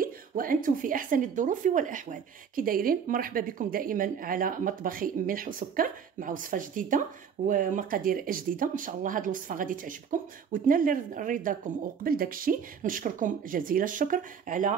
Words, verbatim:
وأنتم في أحسن الظروف والأحوال. كي دايرين؟ مرحبا بكم دائما على مطبخي ملح وسكر مع وصفة جديدة ومقادير جديدة. إن شاء الله هذه الوصفة غادي تعجبكم وتنال رضاكم. وقبل داكشي نشكركم جزيل الشكر على